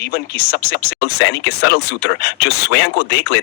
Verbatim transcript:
जीवन की सबसे सरल सैनिक के सरल सूत्र जो स्वयं को देख लेते